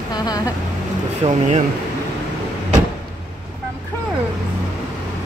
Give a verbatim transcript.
To fill me in.